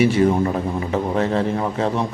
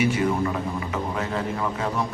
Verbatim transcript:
ചെയ്തുകൊണ്ട് നടക്കുന്നുണ്ട്. കുറേ കാര്യങ്ങളൊക്കെ അത്